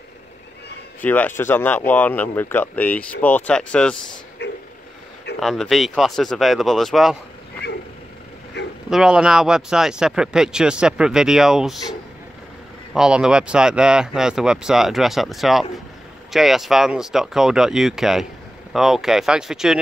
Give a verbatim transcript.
A few extras on that one, and we've got the Sportexes and the V-classes available as well. They're all on our website, separate pictures, separate videos, all on the website there. There's the website address at the top, j s vans dot co dot u k. Okay, thanks for tuning in.